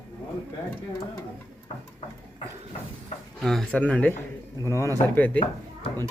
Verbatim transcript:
సరేనండి ఇంక నూనె సరిపోద్ది కొంచెం